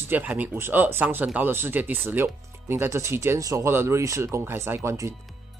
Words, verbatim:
世界排名五十二，上升到了世界第十六，并在这期间收获了瑞士公开赛冠军。